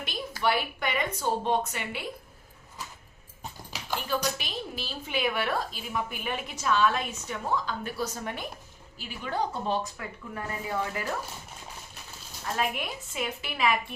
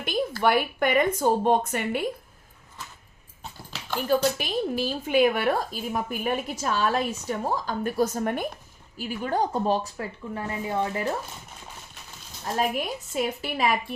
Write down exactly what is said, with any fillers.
White pearl soap box అండి. ఇంకొకటి neem flavour, ఇది మా పిల్లలకి చాలా ఇష్టము, అందుకోసమని ఇది కూడా ఒక బాక్స్ పెట్టుకున్నానండి ఆర్డరు. అలాగే సేఫ్టీ నాప్కిన్